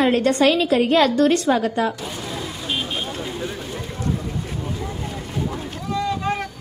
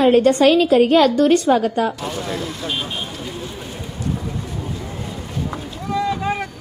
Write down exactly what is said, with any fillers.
ನಡೆದ ಸೈನಿಕರಿಗೆ ಅದ್ದೂರಿ ಸ್ವಾಗತ.